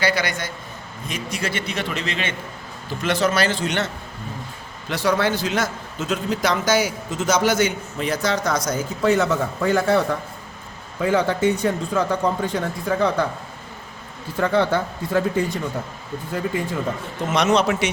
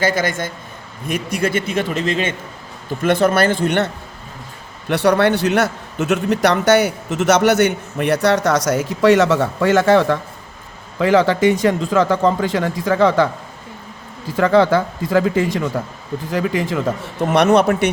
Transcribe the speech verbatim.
काय करायचं आहे, हे तिघं जे तिघं थोडे वेगळे आहेत, तो प्लस और मायनस होईल ना, प्लस और मायनस होईल ना. तो जर तुम्ही तामताय तो तो दाबला जाईल. मग याचा अर्थ असा आहे की पहिला बघा, पहिला काय होता, पहिला होता टेन्शन, दुसरा होता कॉम्प्रेशन, आणि तिसरा काय होता, तिसरा काय होता, तिसरा बी टेन्शन होता, तो तिसरा बी टेन्शन होता. तो मानू आपण टेन्शन